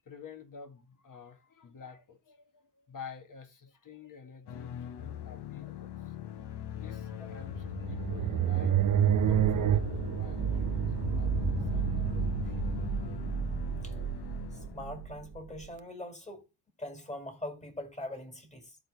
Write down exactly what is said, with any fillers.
prevent the uh, black holes by uh, shifting energy to uh, weak holes. This helps people live comfortably while reducing the noise and the pollution. Smart transportation will also transform how people travel in cities.